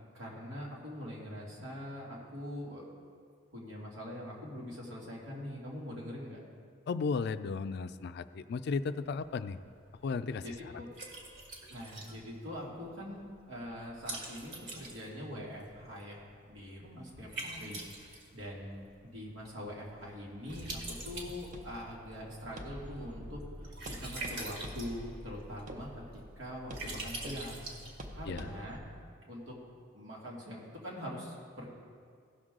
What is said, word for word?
Karena aku mulai ngerasa aku punya masalah yang aku belum bisa selesaikan nih. Kamu mau dengerin nggak? Oh boleh dong dengan senang hati. Mau cerita tentang apa nih? Aku nanti kasih Jadi saran tuh kok. nah, jadi tuh aku kan, eee, saat ini tuh kerjanya W F H ya, di rumah setiap hari. Dan di masa W F H ini aku tuh agak struggle tuh untuk bisa ngatur waktu, terutama ketika waktu makan siang. Iya, Karena untuk makan siang itu kan harus per